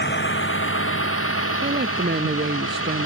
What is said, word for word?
I like the man the way you stand